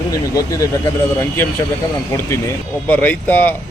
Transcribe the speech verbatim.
ನಿಮಗೆ ಗೊತ್ತಿದೆ, ಬೇಕಾದರೆ ಅದರ ಅಂಕಿಅಂಶ ಬೇಕಾದ್ರೆ ನಾನು ಕೊಡ್ತೀನಿ. ಒಬ್ಬ ರೈತ